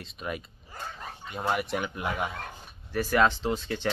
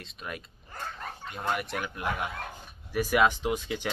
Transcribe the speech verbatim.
Strike कि हमारे channel पर लगा है। जैसे आशुतोष के चैनल